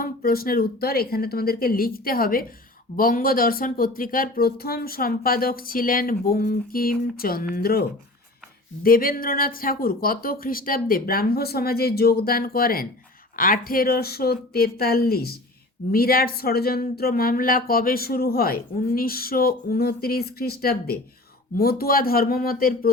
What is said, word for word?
প্রশ্নের উত্তর এখানে তোমাদেরকে লিখতে হবে। বঙ্গদর্শন পত্রিকার প্রথম সম্পাদক ছিলেন বঙ্কিমচন্দ্র। দেবেন্দ্রনাথ ঠাকুর কত খ্রিস্টাব্দে ব্রাহ্ম সমাজে যোগদান করেন? আঠেরোশো তেতাল্লিশ। মিরাট ষড়যন্ত্র মামলা কবে শুরু হয়? উনিশশো উনত্রিশ খ্রিস্টাব্দে। মতুয়া ধর্মমতের